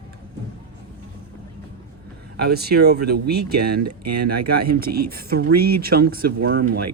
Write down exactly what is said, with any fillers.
I was here over the weekend and I got him to eat three chunks of worm like